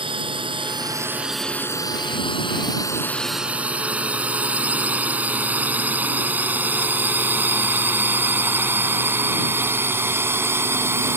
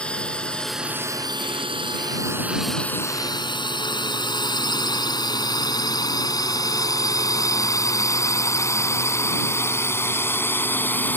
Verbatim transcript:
(no speech)